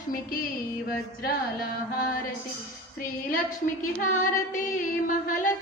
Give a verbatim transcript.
లక్ష్మికి వజ్రాల హారతి, శ్రీలక్ష్మికి హారతి, మహాలక్ష్మి